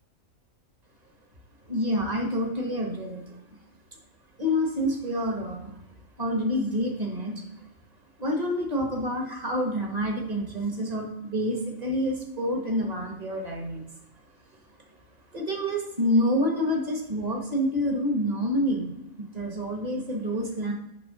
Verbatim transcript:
Yeah, I totally agree with you. You know, since we are uh, already deep in it, why don't we talk about how dramatic entrances are basically a sport in the Vampire Diaries? The thing is, no one ever just walks into a room normally. There's always a door slam,